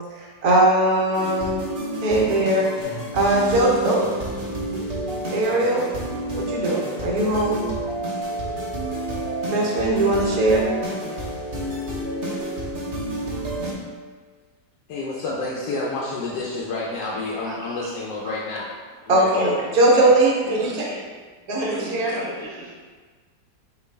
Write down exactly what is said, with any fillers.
Um, hey there. Uh, Joe, oh. Hey Ariel, what you doing? Are you home? Best friend, you want to share? Hey, what's up, Lacey? I'm washing the dishes right now. I'm, I'm listening mode right now. Okay. Jojo Lee, can you take? Go ahead and share.